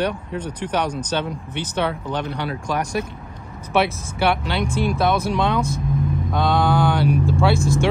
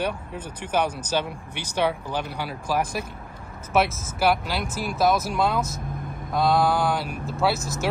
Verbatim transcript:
Here's a two thousand seven V-Star eleven hundred Classic. This bike's got nineteen thousand miles, uh, and the price is thirty.